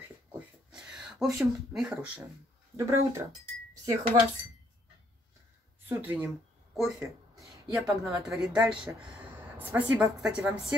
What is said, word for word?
В общем, мои хорошие, доброе утро. Всех вас с утренним кофе. Я погнала творить дальше. Спасибо, кстати, вам всем.